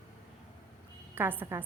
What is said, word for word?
కాస్త కాస్త